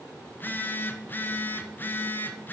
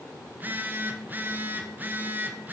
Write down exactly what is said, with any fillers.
(no speech)